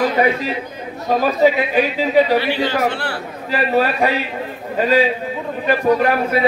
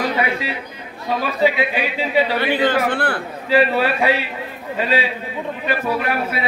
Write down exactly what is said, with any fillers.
समस्ते दिन के जरूरी जे नुआ खाई हेले प्रोग्राम